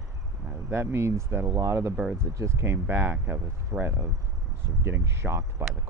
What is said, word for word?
Uh, that means that a lot of the birds that just came back have a threat of sort of getting shocked by the